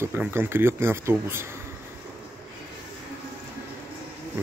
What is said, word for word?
Это прям конкретный автобус.